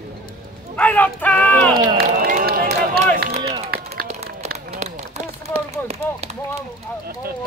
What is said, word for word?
Hai lotta! Bravo!